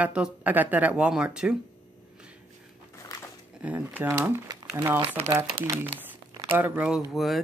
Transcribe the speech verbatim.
got those, I got that at Walmart too. And um, and I also got these butter rosewood